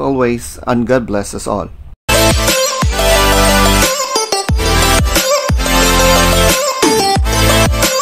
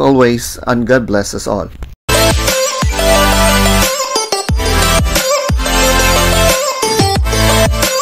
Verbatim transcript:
always, and God bless us all.